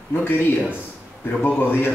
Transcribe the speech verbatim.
No querías, pero pocos días